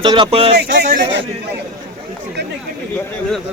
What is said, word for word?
photographer